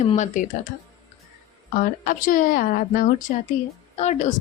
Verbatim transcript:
हिम्मत देता था। और अब जो है आराधना उठ जाती है और उस